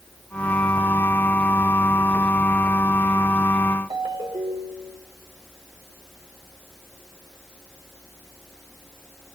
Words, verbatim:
(no speech)